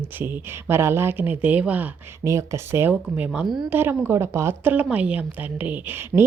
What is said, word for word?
మరి అలాగనే దేవా నీ యొక్క సేవకు మేమందరం కూడా పాత్రులం అయ్యాం తండ్రి. నీ